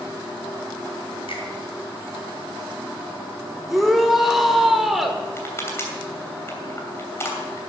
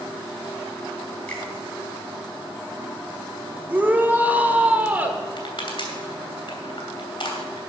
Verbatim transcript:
(no speech)